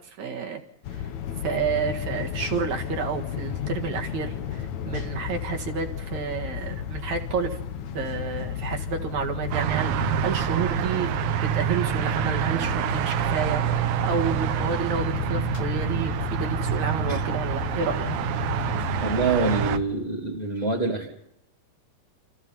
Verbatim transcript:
في في في في الشهور الأخيرة أو في الترم الأخير من حياة حاسبات في من حياة طالب في في حاسبات ومعلومات. يعني هل هل الشهور دي بتأهله لسوق العمل؟ هل الشهور دي مش كفاية؟ أو المواد اللي هو بياخدها في الكلية دي مفيدة ليه في سوق العمل ولا كده ولا لأ؟ إيه رأيك؟ والله هو ال- المواد الأخيرة